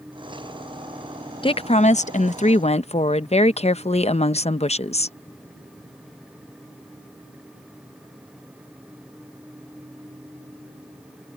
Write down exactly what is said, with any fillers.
Dick promised, and the three went forward very carefully among some bushes.